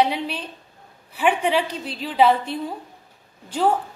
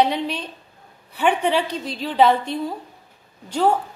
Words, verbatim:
channel में हर तरह की वीडियो डालती हूँ जो